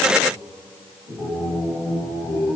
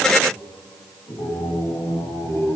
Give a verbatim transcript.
(no speech)